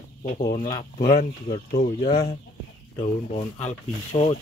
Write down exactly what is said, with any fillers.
pohon laban juga do ya, daun pohon albiso